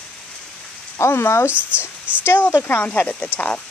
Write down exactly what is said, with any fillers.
Almost. Still the crowned head at the top.